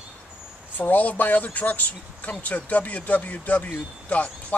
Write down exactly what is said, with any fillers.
For all of my other trucks, come to w w w dot